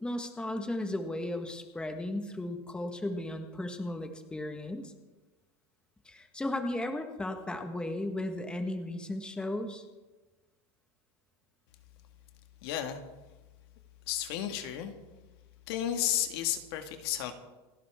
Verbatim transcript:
Nostalgia is a way of spreading through culture beyond personal experience. So, have you ever felt that way with any recent shows? Yeah, Stranger Things is a perfect example.